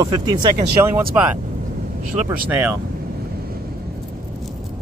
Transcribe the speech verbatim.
fifteen seconds, shelling one spot. Schlipper snail.